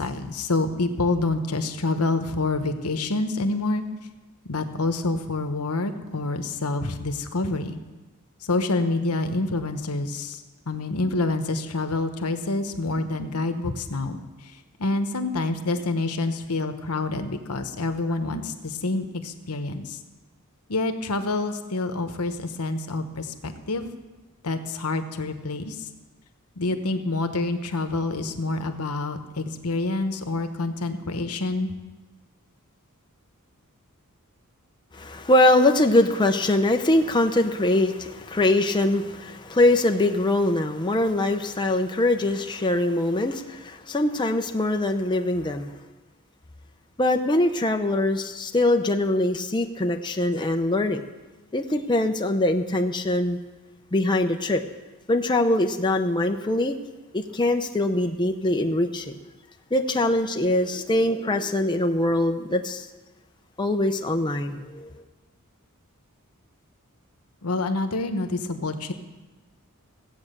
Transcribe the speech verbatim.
lifestyle. So people don't just travel for vacations anymore, but also for work or self-discovery. Social media influencers, I mean, influences travel choices more than guidebooks now. And sometimes destinations feel crowded because everyone wants the same experience. Yet travel still offers a sense of perspective that's hard to replace. Do you think modern travel is more about experience or content creation? Well, that's a good question. I think content create, creation plays a big role now. Modern lifestyle encourages sharing moments, sometimes more than living them. But many travelers still generally seek connection and learning. It depends on the intention behind the trip. When travel is done mindfully, it can still be deeply enriching. The challenge is staying present in a world that's always online. Well, another noticeable change